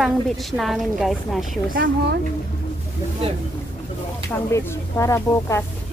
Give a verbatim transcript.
Pang beach namin guys na shoes. Pang beach para bukas.